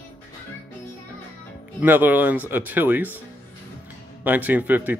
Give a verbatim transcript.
Netherlands Antilles, nineteen fifty-two.